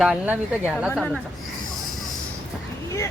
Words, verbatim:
चालना मी तर घ्यायला चालू